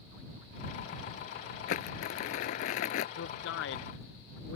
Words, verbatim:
Just died.